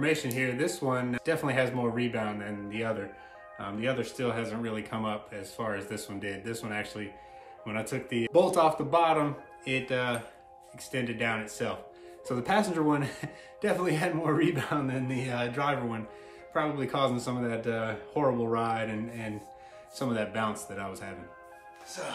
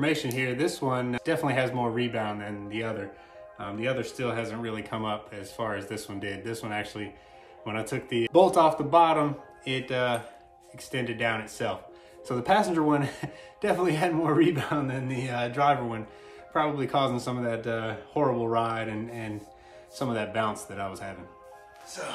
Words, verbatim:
Information here, this one definitely has more rebound than the other. Um, the other still hasn't really come up as far as this one did. This one actually, when I took the bolt off the bottom, it uh, extended down itself. So the passenger one definitely had more rebound than the uh, driver one, probably causing some of that uh, horrible ride and, and some of that bounce that I was having. So